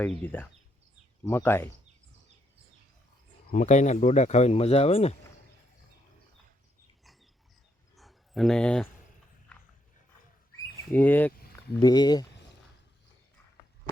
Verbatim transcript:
આવી દીધા મકાઈ મકાઈના ડોડા ખાવાની મજા આવે ને. અને એક બે